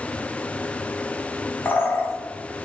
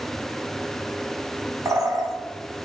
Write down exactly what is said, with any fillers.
(no speech)